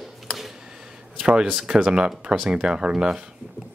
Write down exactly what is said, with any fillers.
It's probably just because I'm not pressing it down hard enough.